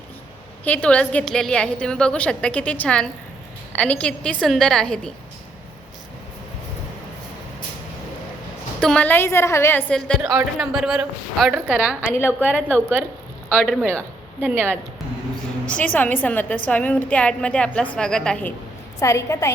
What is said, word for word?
ही तुळस घेतलेली आहे, तुम्ही बघू शकता किती छान आणि किती सुंदर आहे ती. तुम्हालाही जर हवे असेल तर ऑर्डर नंबरवर ऑर्डर करा आणि लवकरात लवकर ऑर्डर मिळवा. धन्यवाद. श्री स्वामी समर्थ. स्वामी मूर्ती आर्टमध्ये आपलं स्वागत आहे. सारिका ताई